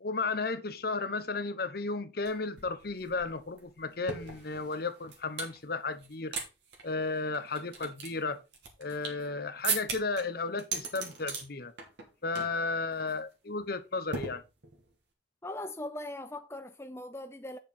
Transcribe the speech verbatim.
ومع نهاية الشهر مثلا يبقى في يوم كامل ترفيهي بقى، نخرجه في مكان وليكن حمام سباحة كبير، حديقة كبيرة، حاجة كده الأولاد تستمتع بيها. فدي وجهة نظري يعني. خلاص والله هفكر في الموضوع دي ده.